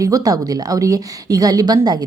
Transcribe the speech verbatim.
ಗೊತ್ತಾಗೋದಿಲ್ಲ ಅವರಿಗೆ. ಈಗ ಅಲ್ಲಿ ಬಂದಾಗಿದೆ,